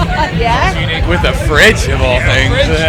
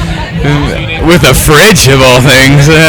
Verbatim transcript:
With a fridge of all things.